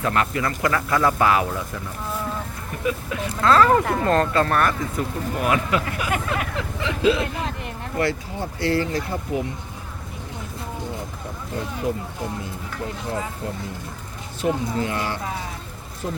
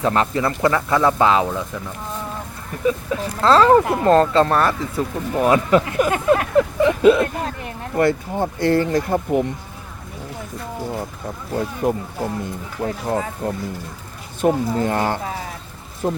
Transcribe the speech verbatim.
สมัครอยู่น้ำคณะคาราบาวแล้วใช่ไหมอ้าวคุณหมอกระมาติดสุขคุณหมอไว้ทอดเองเลยครับผมทอดครับกล้วยส้มก็มีกล้วยทอดก็มีส้มเนื้อ